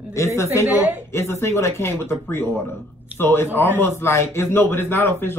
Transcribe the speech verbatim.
Did it's a single. That? It's a single that came with the pre-order. So it's okay. almost like it's no, but it's not official.